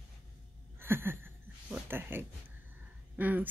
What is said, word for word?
What the heck? Mm.